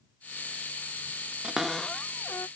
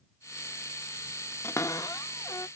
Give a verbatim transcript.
(no speech)